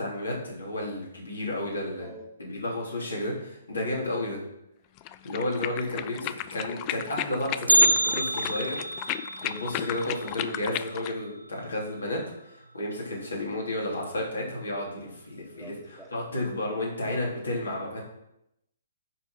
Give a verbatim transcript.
التعاملات اللي هو الكبير قوي ده اللي اه بيلغوص وشك ده ده جامد قوي ده. اللي هو الراجل كان بيمسك، كان كان احلى لحظه كده كنت طفل صغير بيبص كده هو في قدام الجهاز الراجل بتاع غزل البنات، ويمسك الشاليمو دي ولا العصايه بتاعتها ويقعد يلف يلف يلف، اه تقعد تكبر وانت عينك بتلمع بقى.